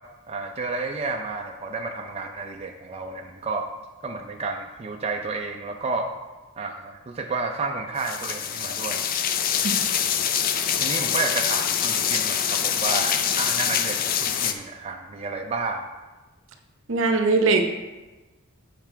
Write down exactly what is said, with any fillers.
เจออะไรแย่ๆมาพอได้มาทำงานอดิเรกของเราเนี่ยมันก็ก็เหมือนเป็นการฮีลใจตัวเองแล้วก็รู้สึกว่าสร้างคุณค่าตัวเองขึ้นมาด้วยทีนี้ผมก็อยากจะถามคุณพิมนะครับผมว่างานอดิเรกของคุณพิมเนี่ยมีอะไรบ้างงานอดิเรก